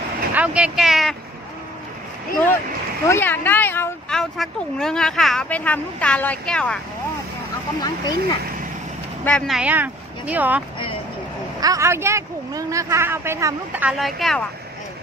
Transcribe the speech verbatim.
เอาแก่ๆหนูหนูอยากได้เอาเอาชักถุงนึงอะค่ะเอาไปทำลูกตาลอยแก้วอะเอากำลังปิ้นอะแบบไหนอะนี่หรอเอาเอาแยกถุงนึงนะคะเอาไปทำลูกตาลอยแก้วอะ